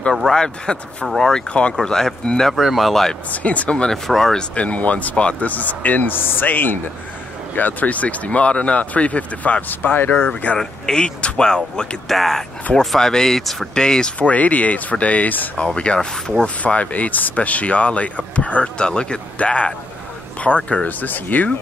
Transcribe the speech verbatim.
Arrived at the Ferrari concourse. I have never in my life seen so many Ferraris in one spot. This is insane. We got a three sixty Modena, three fifty-five Spider, we got an eight twelve, look at that. four fifty-eights for days, four eighty-eights for days. Oh, we got a four fifty-eight Speciale Aperta, look at that. Parker, is this you?